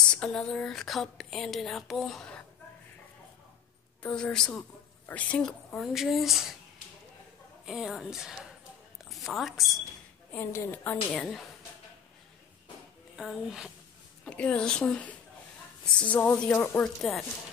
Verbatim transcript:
another cup and an apple. Those are some, I think, oranges, and a fox, and an onion. Um, yeah, this one, this is all the artwork that